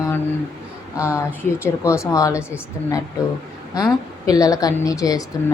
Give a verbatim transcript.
future కోసం ఆలోచిస్తున్నట్టు పిల్లలకు అన్నీ చేస్తున్నట్టు